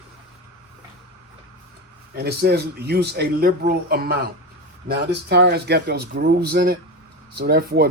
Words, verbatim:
And it says use a liberal amount. Now this tire's got those grooves in it, so therefore